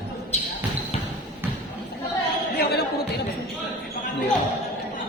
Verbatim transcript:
Hindi, okay lang puro tayo na.